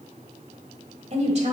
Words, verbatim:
And you tell